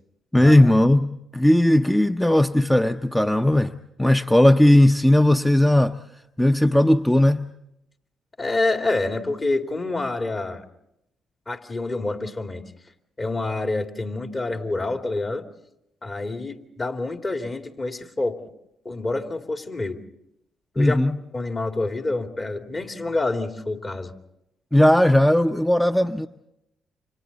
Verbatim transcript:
Meu irmão, que, que negócio diferente do caramba, velho. Uma escola que ensina vocês a meio que ser produtor, né? É, é, né? Porque como a área aqui onde eu moro principalmente, é uma área que tem muita área rural, tá ligado? Aí dá muita gente com esse foco, embora que não fosse o meu. Tu já montou Uhum. um animal na tua vida? Um- é, Nem que seja uma galinha, que for o caso. Já, já, eu, eu morava